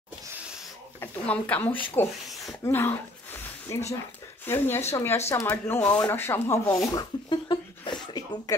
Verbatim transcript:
A tu mám kamošku. No, takže jak niečo ja sa ma dnu a ona sa ma vonku.